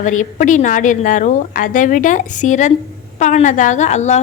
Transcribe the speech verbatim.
அவர் எப்படி நாடியிருந்தாரோ அதை விட சிறப்பானதாக அல்லாஹ்